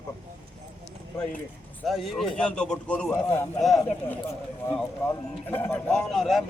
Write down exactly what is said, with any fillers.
పట్టుకోరు బాగున్నా ర్యాంప్